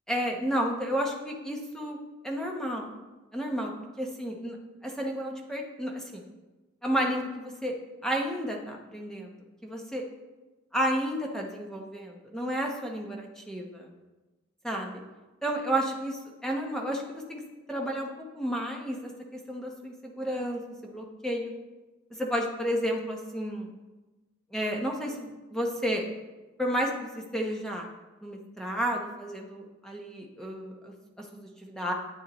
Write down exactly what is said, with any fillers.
É, não, eu acho que isso é normal, é normal, porque assim, n essa língua não te per n assim, é uma língua que você ainda tá aprendendo, que você ainda tá desenvolvendo, não é a sua língua nativa, sabe. Então eu acho que isso é normal, eu acho que você tem que s trabalhar um pouco mais essa questão da sua insegurança, esse bloqueio. Você pode, por exemplo, assim, eh, não sei se você por mais que você esteja já no mestrado, fazendo ali, hã, as as suas atividades